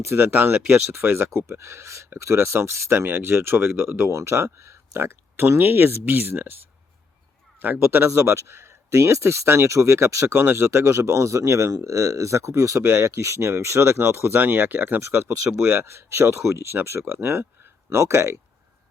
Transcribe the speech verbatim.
incydentalne pierwsze twoje zakupy, które są w systemie, gdzie człowiek do, dołącza, tak? To nie jest biznes. Tak? Bo teraz zobacz, ty nie jesteś w stanie człowieka przekonać do tego, żeby on, nie wiem, zakupił sobie jakiś, nie wiem, środek na odchudzanie, jak, jak na przykład potrzebuje się odchudzić, na przykład, nie? No okej. Okay.